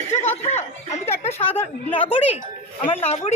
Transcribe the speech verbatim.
কথা, আমি তো একটা সাধারণ নাগরিক, আমার নাগরিক